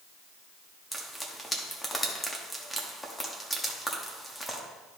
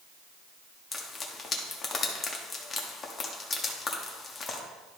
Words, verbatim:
(no speech)